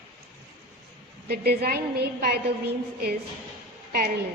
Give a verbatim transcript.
The design made by the wings is parallel.